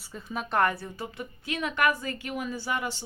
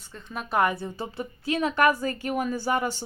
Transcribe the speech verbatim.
наказів. Тобто ті накази, які вони зараз